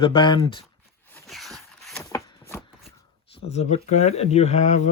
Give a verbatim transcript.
the band. So the book card, and you have